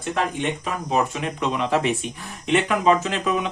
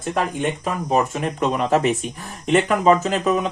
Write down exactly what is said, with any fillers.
তার ইলেকট্রন বর্জনের প্রবণতা বেশি। ইলেকট্রন বর্জনের প্রবণতা